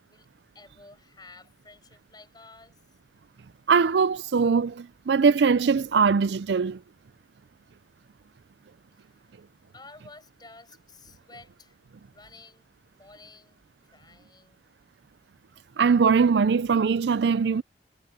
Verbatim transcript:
will ever have friendship like ours? I hope so, but their friendships are digital. Or was dust, sweat, running, falling, crying? And borrowing money from each other every week.